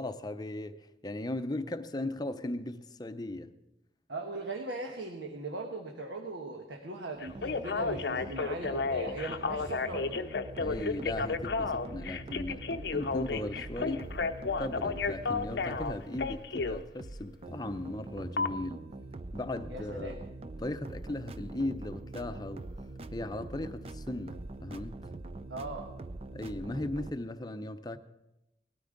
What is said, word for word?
خلاص هذه يعني يوم تقول كبسة أنت خلاص كأنك قلت السعودية. اه والغريبه يا اخي ان ان برضه بتقعدوا تاكلوها We apologize for the delay. All of our agents are still assisting other calls. To continue holding, please press one on your phone now. Thank you. تحس بطعم مرة جميل. بعد طريقة أكلها بالإيد لو تلاحظ هي على طريقة السنة، فهمت؟ اه. أي ما هي مثل مثلا يوم تاكل